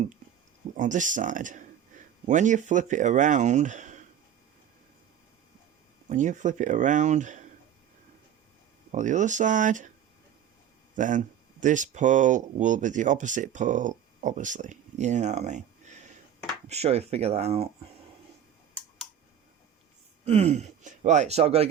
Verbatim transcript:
on this side, when you flip it around, when you flip it around on the other side, then this pole will be the opposite pole, obviously. You know what I mean? I'm sure you'll figure that out. Right, so I've got to